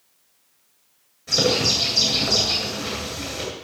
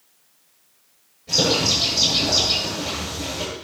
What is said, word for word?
(no speech)